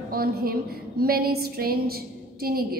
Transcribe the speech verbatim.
on him many strange teeny gifts.